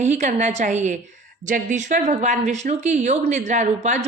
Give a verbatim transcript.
ही करना चाहिए। जगदीश्वर भगवान विष्णु की योग निद्रा रूपा